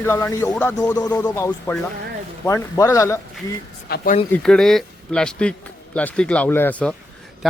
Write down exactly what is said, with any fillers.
लावला आणि एवढा धो धो धो धो पाऊस पडला. पण बरं झालं की आपण इकडे प्लॅस्टिक प्लॅस्टिक लावलंय असं. त्या